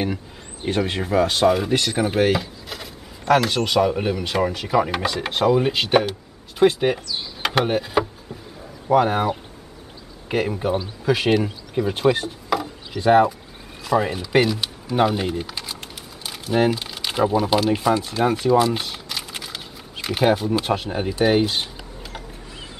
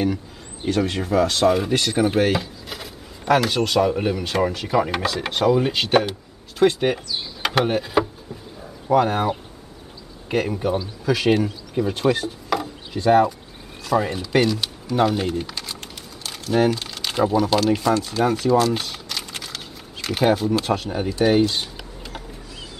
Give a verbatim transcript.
is obviously reversed. So this is going to be, and it's also aluminum soldering, so you can't even miss it. So all we'll literally do is twist it, pull it, one out, get him gone, push in, give it a twist, she's out, throw it in the bin, no needed. And then grab one of our new fancy dancy ones. Just be careful not touching the L E Ds.